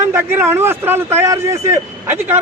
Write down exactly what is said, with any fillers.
దగ్గర అణు వస్త్రాలు తయారు చేసి అధికారులు